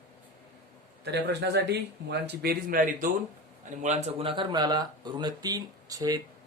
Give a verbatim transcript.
तर या प्रश्नासाठी मुळांची बेरीज मिळाली दोन आणि मुळांचा गुणाकार मिळाला ऋण तीन छेद